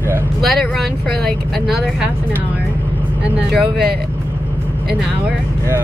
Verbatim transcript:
Yeah. Let it run for like another half an hour and then drove it an hour. Yeah.